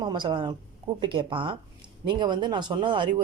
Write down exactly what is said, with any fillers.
முகமது சல்லல்லாஹு அலைஹி வஸல்லம் கூப்பிட்டு கேட்பான், நீங்கள் வந்து நான் சொன்னது அறிவு